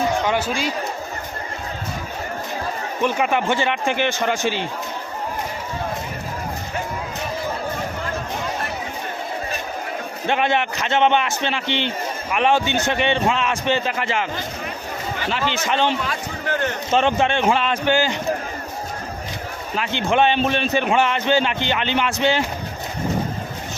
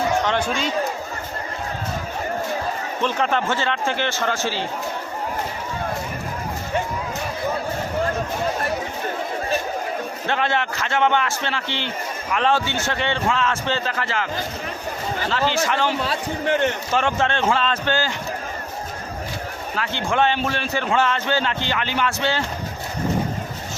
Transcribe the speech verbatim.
সরাসরি কলকাতা ভোজের হাট থেকে সরাসরি দেখা যাক খাজা বাবা আসবে নাকি আলাউদ্দিন শেখের ঘোড়া আসবে, দেখা যাক নাকি সালম তরফদারের ঘোড়া আসবে, নাকি ভোলা অ্যাম্বুলেন্সের ঘোড়া আসবে, নাকি আলিম আসবে।